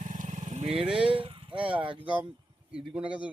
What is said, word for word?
মেরে হ্যাঁ একদম ইডিকোনাকে